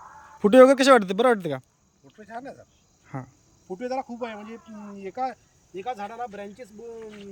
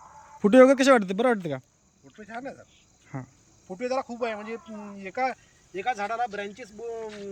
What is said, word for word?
फुटे वगैरे कसे वाटते, बरं वाटतं का? फुटवे छान आहे सर. हां, फुटवे जरा खूप आहे, म्हणजे एका एका झाडाला ब्रँचेस